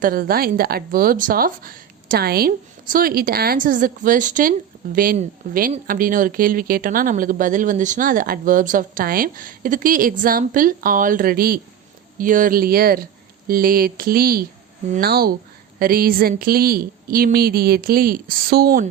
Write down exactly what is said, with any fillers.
தரதான் இந்த adverbs of time. So it answers the question when. when அப்படின ஒரு கேள்வி கேட்டோம்னா நமக்கு பதில் வந்துச்சுனா அது adverbs of time. இதுக்கு example already, earlier, lately, now, recently, immediately, soon.